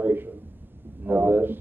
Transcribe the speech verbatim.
No. Of this.